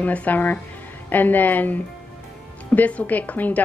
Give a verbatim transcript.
this summer. And then this will get cleaned up